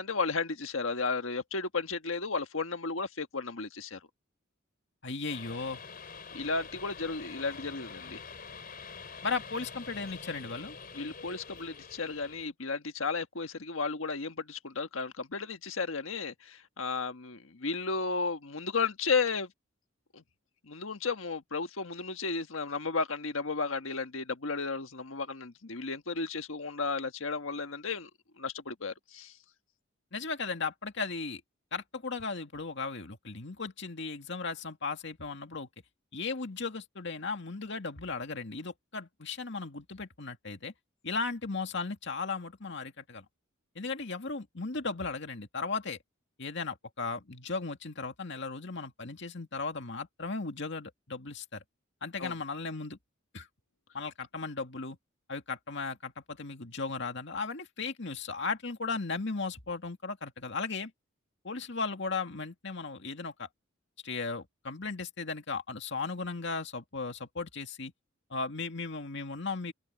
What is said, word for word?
అంటే వాళ్ళు హ్యాండ్ ఇచ్చేసారు. అది ఆ వెబ్‌సైట్ పనిచేయట్లేదు. వాళ్ళ ఫోన్ నంబర్‌లు కూడా ఫేక్ ఫోన్ నంబర్‌లు ఇచ్చేసారు. అయ్యయ్యో! ఇలాంటివి కూడా జరుగు ఇలాంటివి జరిగిందండి. మరి ఆ పోలీస్ కంప్లెయింట్ ఏమన్నా ఇచ్చారండి వాళ్ళు? వీళ్ళు పోలీస్ కంప్లెయింట్ ఇచ్చారు గానీ, ఇలాంటివి చాలా ఎక్కువయ్యేసరికి వాళ్ళు గూడా ఏం పట్టించుకుంటారు. క కంప్లెయింట్ అయితే ఇచ్చేసారు గానీ, ఆహ్, హ్మ్, వీళ్ళు ముందుగా నుంచే ముందు నుంచే ము ప్రభుత్వం ముందు నుంచే చేస్తున్నారు. నమ్మబాకండి, నమ్మబాకండి ఇలాంటి డబ్బులు అడగాల్సిన నమ్మబాకండి అంటుంది. వీళ్ళు ఎంక్వైరీలు చేసుకోకుండా ఇలా చేయడం వల్ల ఏందంటే నష్టపడిపోయారు. నిజమే కదండీ. అప్పటికి అది కరెక్ట్ కూడా కాదు. ఇప్పుడు ఒక ఒక లింకొచ్చింది. ఎగ్జామ్ రాసాం, పాస్ అయిపోయాం అన్నప్పుడు ఓకే. ఏ ఉద్యోగస్తుడైనా ముందుగా డబ్బులు అడగరండి. ఇదొక్క విషయాన్ని మనం గుర్తుపెట్టుకున్నట్టయితే, ఇలాంటి మోసాల్ని చాలా మటుకు మనం అరికట్టగలం. ఎందుకంటే ఎవరు ముందు డబ్బులు అడగరండి. తర్వాతే ఏదైనా ఒక ఉద్యోగం వచ్చిన తర్వాత నెల రోజులు మనం పని చేసిన తర్వాత మాత్రమే ఉద్యోగ డ డబ్బులిస్తారు. అంతేగాని అవును. మనల్ని ముందు మనల్ని కట్టమని డబ్బులు, అవి కట్టమ కట్టకపోతే మీకు ఉద్యోగం రాదంటారు. అవన్నీ ఫేక్ న్యూస్. ఆటిలిని కూడా నమ్మి మోసపోవడం కూడా కరెక్ట్ కాదు. అలాగే పోలీసులు వాళ్ళు కూడా వెంటనే మనం ఏదైనా ఒక స్టే కంప్లెయింట్ ఇస్తే దానికి అను సానుగుణంగా సపో సపోర్ట్ చేసి ఆహ్, మే మేము మేమున్నాం. మీ